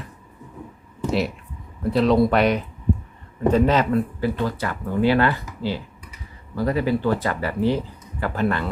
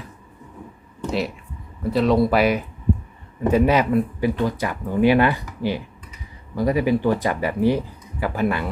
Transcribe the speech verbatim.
นี่มันจะลงไปมันจะแนบมันเป็นตัวจับตรงนี้นะนี่มันก็จะเป็นตัวจับแบบนี้กับผนัง